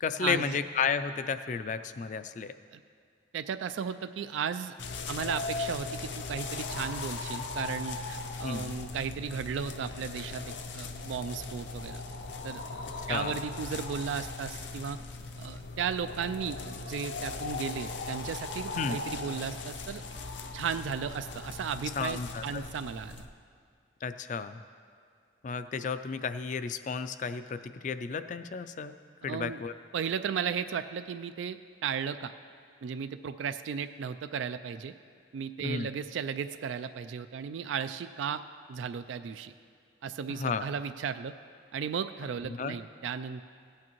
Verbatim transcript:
कसले म्हणजे आज काय होते त्या फीडबॅक्समध्ये असले? अ, त्याच्यात असं होतं, की आज आम्हाला अपेक्षा होती, की तू काहीतरी छान बोलशील. कारण हं. अं, काहीतरी घडलं होतं आपल्या देशात एक अ, बॉम्बस्फोट वगैरे. तर अच्छा. त्यावरती तू जर बोलला असतास किंवा अ, त्या लोकांनी जे त्यातून गेले, त्यांच्यासाठी तू हं. काहीतरी बोलला असतास, तर छान झालं असतं, असा अभिप्राय छान झालं. फॅन्सचा मला आला. अच्छा. मग त्याच्यावर तुम्ही काही रिस्पॉन्स, काही प्रतिक्रिया दिल्यात त्यांच्या असं अं, फीडबॅकवर? पहिलं तर मला हेच वाटलं, की मी ते टाळलं का? म्हणजे मी ते प्रोक्रॅस्टिनेट नव्हतं करायला पाहिजे. मी ते हं. लगेचच्या लगेच करायला पाहिजे होतं आणि मी आळशी का झालो त्या दिवशी? असं मी हां. स्वतःला विचारलं आणि मग ठरवलं, की मग? नाही त्यानंतर